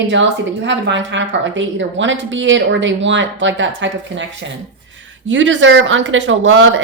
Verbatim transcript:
jealousy that you have a divine counterpart. Like they either want it to be it or they want like that type of connection. You deserve unconditional love